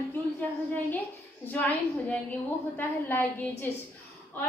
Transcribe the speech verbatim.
Molecule क्या हो जाएंगे, ज्वाइन हो जाएंगे, वो होता है लाइगेजेस। और